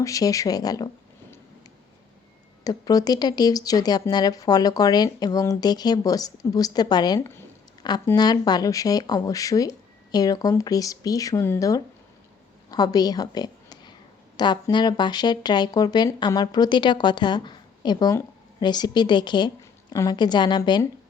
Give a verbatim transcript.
শেষ হয়ে গেল। তো প্রতিটা টিপস যদি আপনারা ফলো করেন এবং দেখে বুঝতে পারেন, আপনার বালুশাহী অবশ্যই এরকম ক্রিস্পি সুন্দর হবেই হবে। তো আপনারা বাসায় ট্রাই করবেন, আমার প্রতিটা কথা এবং রেসিপি দেখে আমাকে জানাবেন